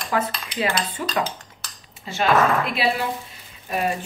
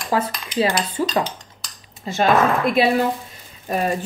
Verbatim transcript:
trois cuillères à soupe. Je rajoute également euh, du